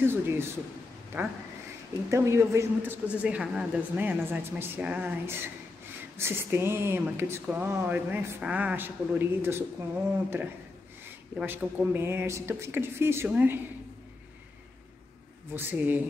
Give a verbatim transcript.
preciso disso, tá? Então, eu vejo muitas coisas erradas, né, nas artes marciais, o sistema que eu discordo, né, faixa colorida, eu sou contra, eu acho que é o comércio, então fica difícil, né, você